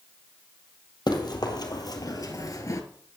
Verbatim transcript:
(no speech)